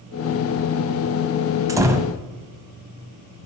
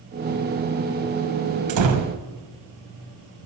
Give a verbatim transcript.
(no speech)